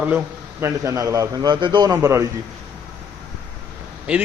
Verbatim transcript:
ਕਰ ਲਿਓ ਪਿੰਡ ਛੰਨਾ ਗੁਲਾਬ ਸਿੰਘ ਵਾਲਾ ਤੇ ਦੋ ਨੰਬਰ ਵਾਲੀ ਜੀ।